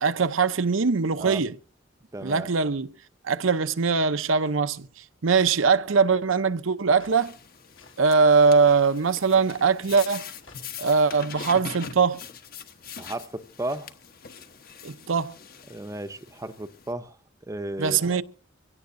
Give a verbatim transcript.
أكلة بحرف الميم، اه ملوخية. تمام. الأكلة الأكلة الرسمية للشعب المصري. ماشي، أكلة بما إنك بتقول أكلة، آه مثلا أكلة آه بحرف الطه. بحرف الطه. الطه. ماشي بحرف الطه. آه، رسمية.